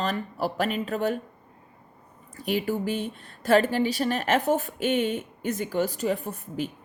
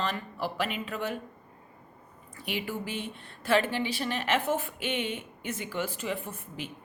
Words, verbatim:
on open interval a to b. Third condition है f of a is equals to f of b.